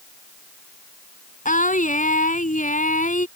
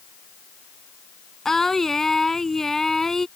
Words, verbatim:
Oh yeah, yeah.